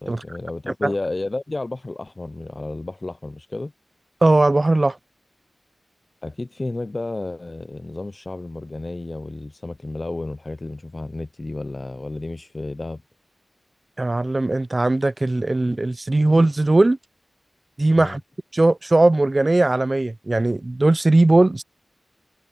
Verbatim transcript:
طب جميل أوي، طب هي هي دهب دي على البحر الأحمر م على البحر الأحمر مش كده؟ آه، على البحر الأحمر. أكيد في هناك بقى نظام الشعب المرجانية والسمك الملون والحاجات اللي بنشوفها على النت دي والّا والّا دي مش في دهب؟ يا معلم أنت عندك ال ال الthree holes دول دي إمم. محمية ش شُعب مرجانية عالمية، يعني دول three balls